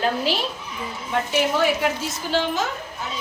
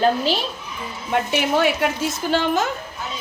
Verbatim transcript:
లమ్ని బట్ట ఏమో ఎక్కడ తీసుకున్నావమ్మా?